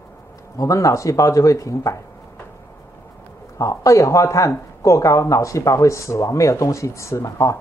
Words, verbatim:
我们脑细胞就会停摆。好，二氧化碳过高，脑细胞会死亡，没有东西吃嘛，哈。